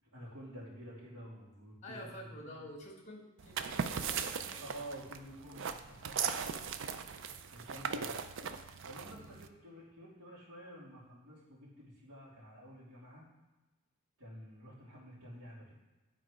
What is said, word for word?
انا كنت رجاله كده و... ايوه فاكره ده، وشفت كنت اه جبت جبت بقى شويه لما خلصت وجبت بي سي بقى، كان على اول الجامعه، كان رحت محمل كام لعبه كده.